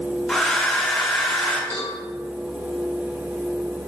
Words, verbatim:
(no speech)